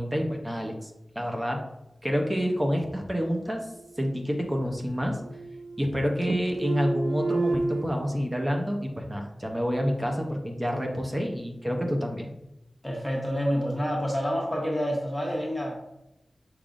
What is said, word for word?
Y bueno, nada, Alex, la verdad, creo que con estas preguntas sentí que te conocí más y espero que en algún otro momento podamos seguir hablando. Y pues nada, ya me voy a mi casa porque ya reposé y creo que tú también. Perfecto, Lewin. Pues nada, pues hablamos cualquier día de estos, ¿vale? Venga.